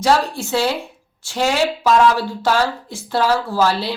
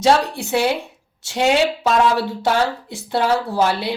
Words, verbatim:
जब इसे छह पराविद्युतांक स्थिरांक वाले